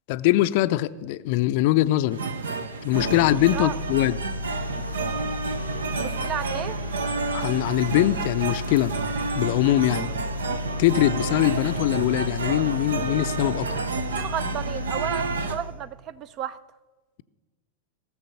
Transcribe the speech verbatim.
طب دي المشكله تخ... من من وجهه نظرك، المشكله على البنت ولا اه على الواد؟ المشكله على ايه؟ عن عن البنت يعني، المشكله بالعموم يعني كترت بسبب البنات ولا الولاد؟ يعني مين مين مين السبب اكتر؟ الاتنين غلطانين. اولا في واحد ما بتحبش واحده،